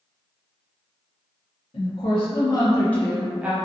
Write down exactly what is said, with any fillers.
In the course of a month or two, after